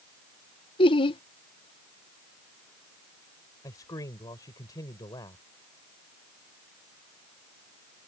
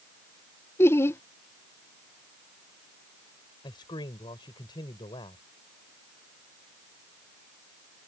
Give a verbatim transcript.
I screamed while she continued to laugh.